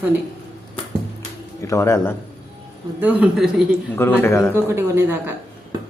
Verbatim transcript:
ఇట్లా వరేయాలా? వద్దు, ఇంకొకటి కొనేదాకా.